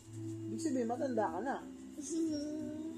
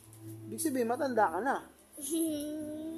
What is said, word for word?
Ibig sabihin, matanda ka na.